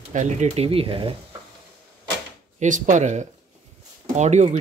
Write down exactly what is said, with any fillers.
L E D TV है, इस पर ऑडियो